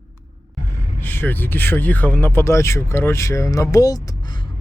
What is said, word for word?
Що, тільки що їхав на подачу, коротше, на болт.